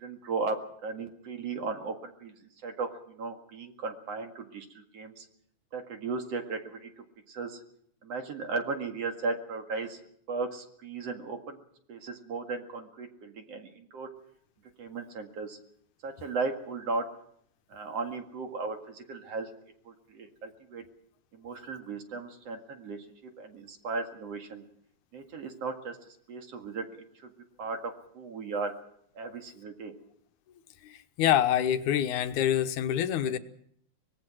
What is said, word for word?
children grow up running freely on open fields instead of you know being confined to digital games that reduce their creativity to pixels. Imagine urban areas that prioritize parks, trees, and open spaces more than concrete building and indoor entertainment centers. Such a life would not uh, only improve our physical health, it would create, cultivate emotional wisdom, strengthen relationship, and inspires innovation. Nature is not just a space to visit; it should be part of who we are every single day. Yeah, I agree, and there is a symbolism within